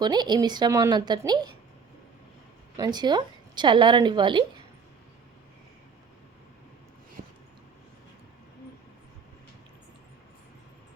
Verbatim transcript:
తీసుకొని ఈ మిశ్రమాన్ని అంతటిని మంచిగా చల్లారనివ్వాలి.